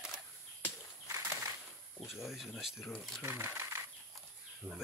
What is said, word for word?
Kun se aisena sitten ruokusana.